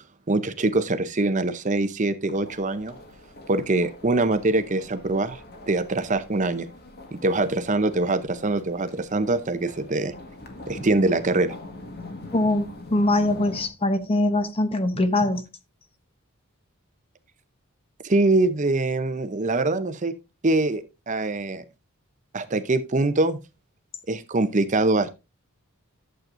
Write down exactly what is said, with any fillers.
Muchos chicos se reciben a los seis, siete, ocho años porque una materia que desaprobás te atrasás un año y te vas atrasando, te vas atrasando, te vas atrasando hasta que se te extiende la carrera. Oh, vaya, pues parece bastante complicado. Sí, de, la verdad no sé qué, eh, hasta qué punto es complicado